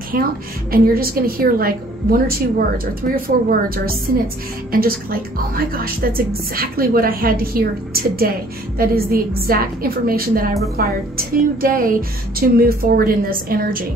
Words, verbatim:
count, and you're just gonna hear like one or two words or three or four words or a sentence, and just like, oh my gosh, that's exactly what I had to hear today. That is the exact information that I required today to move forward in this energy.